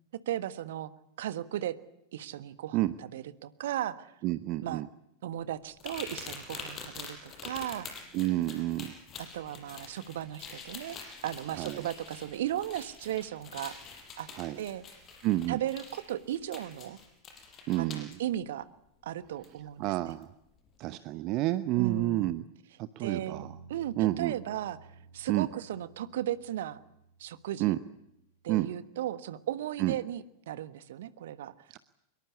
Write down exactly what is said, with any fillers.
例えばその、家族で一緒にご飯うん。食べるとか、うんうんうん。まあ、友達と一緒にご飯食べるとか、うんうん。あとは、まあ、職場の人とね、あの、ま、はい。職場とかそのいろんなシチュエーションがあっはい。て、うんうん。食べること以上の、うあの、ん。意味があると思うんですね。ああ、確かにね。ううん。んうん。例えでばうん、うんうん。例えば、すごくうん。その特別な食事っうん。うていうん。と、その思い出うん。になるんですよね、これが。